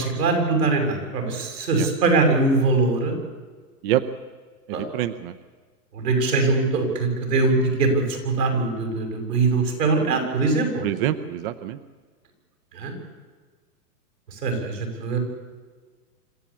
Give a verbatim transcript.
claro que não darem nada. Pá, mas se Yeah. se pagarem um valor, Yep. É pá, diferente, não é? ou nem que seja um to que que dê um ticket para descontar no de de numa ida a um supermercado, por exemplo, Por exemplo, exatamente. hã? Ou seja, a gente